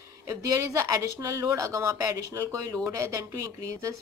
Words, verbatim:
If there is a additional load, अगर वहाँ पे additional कोई load है, then to increase the